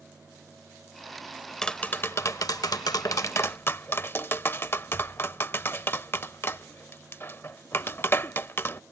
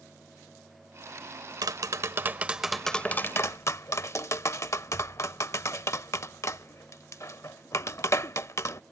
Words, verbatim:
(no speech)